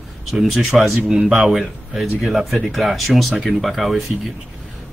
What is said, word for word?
So monsieur choisi pour moun ba wel, il dit que l'a fait déclaration sans que nous pas ka figure.